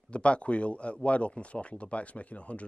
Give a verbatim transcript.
the back wheel at wide open throttle, the back's making one hundred